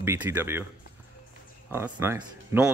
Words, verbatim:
B T W. Oh, that's nice. Nolan